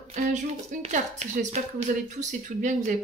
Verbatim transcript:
Un jour, une carte. J'espère que vous allez tous et toutes bien, que vous avez